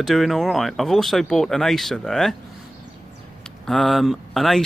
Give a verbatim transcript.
doing all right. I've also bought an Acer there, um, an